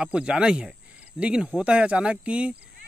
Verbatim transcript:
आपको जाना ही है। लेकिन होता है अचानक कि